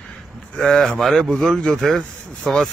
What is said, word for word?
हमारे बुजुर्ग जो थे सवा